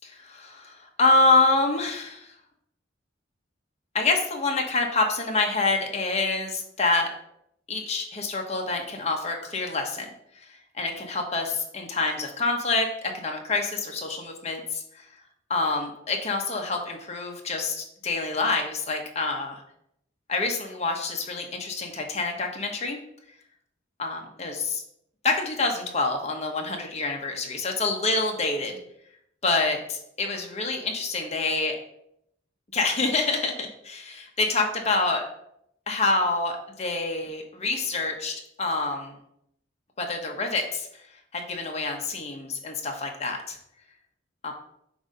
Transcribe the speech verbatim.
Um, I guess the one that kind of pops into my head is that each historical event can offer a clear lesson, and it can help us in times of conflict, economic crisis, or social movements. Um, it can also help improve just daily lives. Like, uh, I recently watched this really interesting Titanic documentary. Um, it was back in two thousand twelve on the one hundred year anniversary, so it's a little dated, but it was really interesting. They Yeah. They talked about how they researched, um, whether the rivets had given away on seams and stuff like that. Uh,